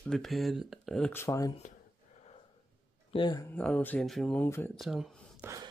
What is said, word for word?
repaired. It looks fine. Yeah, I don't see anything wrong with it, so